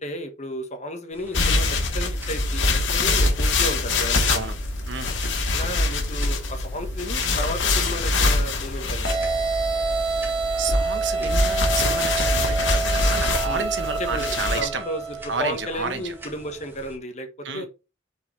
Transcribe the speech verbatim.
అంటే ఇప్పుడు సాంగ్స్ విని సినిమా ఖచ్చితంగా హిట్ అయిద్ది అనుకోని పోతూ ఉంటారు జనాలు. అవును. హ్మ్. అలా మీకు ఆ సాంగ్స్ విని తర్వాత సినిమా నచ్చిన మూమెంట్ అది? సాంగ్స్ విన్నాక సినిమా నచ్చిందంటే నాకు 'ఆరెంజ్' సినిమాలో అంటే ఇప్పుడు పాటలు చాలా 'టామ్ ఇష్టం. క్రూజ్' ఇప్పుడు 'పవన్ 'ఆరెంజ్' కళ్యాణ్‌ది' 'ఆరెంజ్' 'కుటుంబ శంకర్' ఉంది. లేకపోతే హ్మ్.